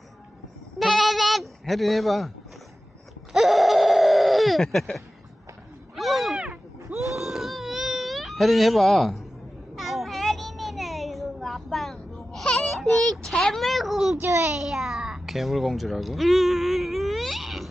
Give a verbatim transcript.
혜린이 해봐. 혜린이 해봐. 혜린이는 이거 아빠랑 이거. 혜린이 괴물공주예요. 괴물공주라고? 음.